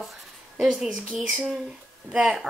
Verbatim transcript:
There's these geese that